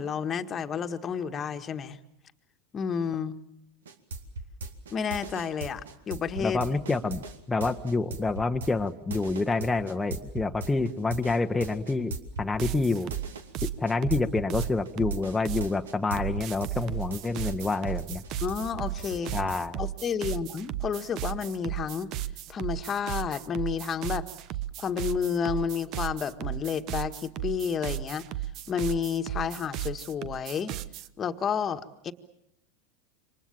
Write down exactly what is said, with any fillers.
เราแน่ใจว่าเราจะต้องอยู่ได้ใช่ไหมอืม ไม่แน่ใจเลยอะอยู่ประเทแบบศว่าไม่เกี่ยวกับแบบว่าอยู่แบบว่าไม่เกี่ยวกับอยู่อยู่ได้ไม่ได้แบบว่าคือแบบว่าพี่สมมติว่าพี่ย้ายไปประเทศนั้นพี่ฐานะที่พี่อยู่ฐานะที่พี่จะเปลี่ยนอะก็คือแบบอยู่แบบว่าอยู่แบบสบายอะไรเงี้ยแบบว่าไม่ต้องห่วงเรื่องเงินหรือว่าอะไรแบบเนี้ยอ๋อโอเคใช่ออสเตรเลียมั้งก็รู้สึกว่ามันมีทั้งธรรมชาติ มันมีทั้งแบบความเป็นเมือง มันมีความแบบเหมือนเลดแบ็กฮิปปี้อะไรอย่างเงี้ย มันมีชายหาดสวยๆ แล้วก็